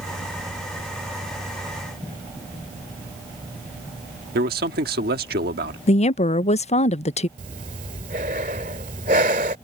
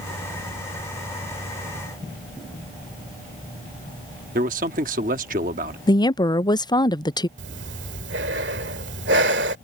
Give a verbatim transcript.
There was something celestial about it. The emperor was fond of the two.